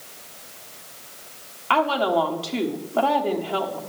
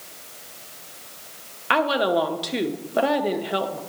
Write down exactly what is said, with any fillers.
I went along too, but I didn't help.